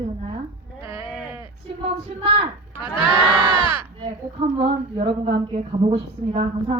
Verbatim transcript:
되나요? 네. 신봉 십만 가자! 네, 꼭 한번 여러분과 함께 가보고 싶습니다. 감사합니다.